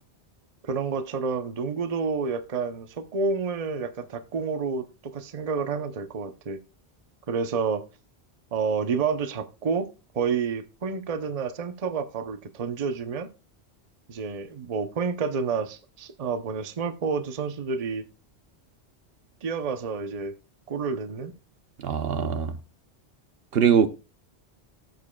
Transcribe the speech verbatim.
그런 것처럼 농구도 약간 속공을 약간 닭공으로 똑같이 생각을 하면 될 것 같아. 그래서 어, 리바운드 잡고 거의 포인트 가드나 센터가 바로 이렇게 던져주면 이제 뭐 포인트 가드나 스- 스- 어, 뭐냐 스몰 포워드 선수들이 뛰어가서 이제 골을 넣는. 아, 그리고